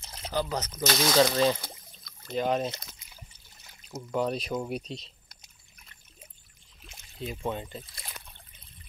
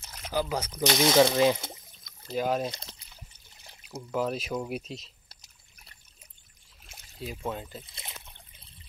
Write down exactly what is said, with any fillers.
अब बस क्लोजिंग कर रहे हैं, जा रहे हैं। बारिश हो गई थी, ये पॉइंट है।